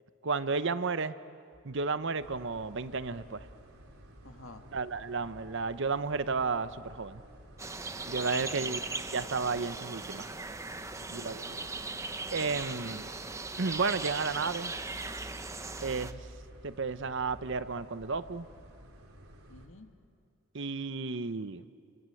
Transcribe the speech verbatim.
cuando ella muere, Yoda muere como veinte años después. Ajá. La, la, la Yoda mujer estaba súper joven. Yoda es el que ya estaba ahí en sus últimas. Eh, bueno, llegan a la nave. Eh, te empiezan a pelear con el Conde Dooku. Uh-huh. Y